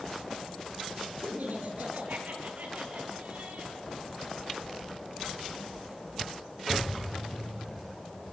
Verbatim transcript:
(no speech)